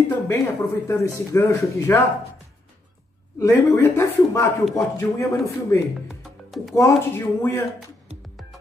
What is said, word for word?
E também, aproveitando esse gancho aqui já, lembra, eu ia até filmar aqui o corte de unha, mas não filmei. O corte de unha